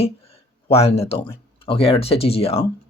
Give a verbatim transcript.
while နဲ့သုံးမယ် okay အဲ့တော့တစ်ချက်ကြည့်ကြည့်အောင်